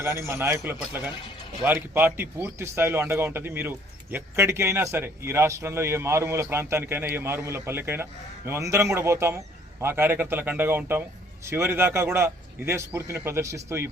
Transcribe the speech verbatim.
కానీ మా నాయకుల పట్ల కానీ వారికి పార్టీ పూర్తి స్థాయిలో అండగా ఉంటుంది. మీరు ఎక్కడికైనా సరే ఈ రాష్ట్రంలో ఏ మారుమూల ప్రాంతానికైనా ఏ మారుమూల పల్లెకైనా మేమందరం కూడా పోతాము, మా కార్యకర్తలకు అండగా ఉంటాము. చివరి దాకా కూడా ఇదే స్ఫూర్తిని ప్రదర్శిస్తూ ఈ